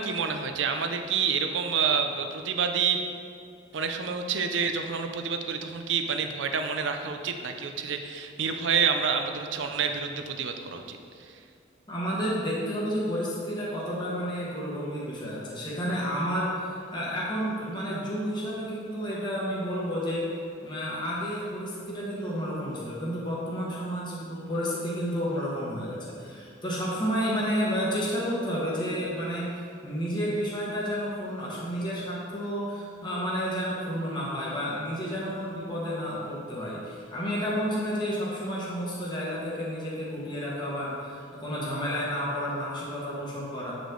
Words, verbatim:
কি মনে হয় যে আমাদের কি এরকম প্রতিবাদী অনেক সময় হচ্ছে যে যখন আমরা প্রতিবাদ করি তখন কি মানে ভয়টা মনে রাখা উচিত নাকি হচ্ছে যে নির্ভয়ে আমরা আমাদের হচ্ছে অন্যায়ের বিরুদ্ধে প্রতিবাদ করা উচিত? আমাদের দেখতে হবে যে পরিস্থিতিটা কতটা মানে গম্ভীর বিষয় আছে সেখানে। আমার এখন মানে যুগ হিসাবে কিন্তু এটা আমি বলবো যে আগের পরিস্থিতিটা কিন্তু অন্যরকম ছিল, কিন্তু বর্তমান সমাজ পরিস্থিতি কিন্তু অন্যরকম হয়ে গেছে। তো সবসময় মানে চেষ্টা করতে হবে যে মানে নিজের বিষয়টা যেন নিজের স্বার্থ মানে যেন ক্ষুণ্ণ না হয় বা নিজে যেন কোনো বিপদে না পড়তে হয়। আমি এটা বলছি না যে সবসময় সমস্ত জায়গা থেকে নিজেকে গুটিয়ে রাখা বা কোনো ঝামেলায় না পড়ার মানসিকতা পোষণ করা।